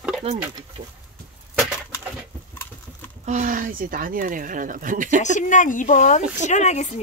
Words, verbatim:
넌 여기 있고. 아, 이제 난이한 애가 하나 남았네. 자, 심란 이 번 출연하겠습니다.